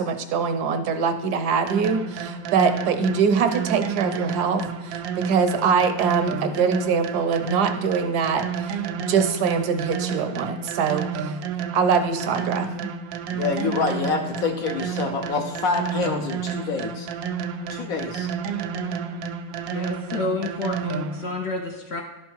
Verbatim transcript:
so much going on. They're lucky to have you, but but you do have to take care of your health, because I am a good example of not doing that. Just slams and hits you at once. So I love you, Sandra. Yeah, you're right. You have to take care of yourself. I lost five pounds in two days. Two days. That's so important. Sandra, the stress.